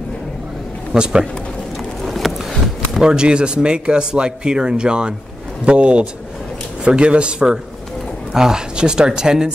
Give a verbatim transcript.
Let's pray. Lord Jesus, make us like Peter and John, bold. Forgive us for uh, just our tendency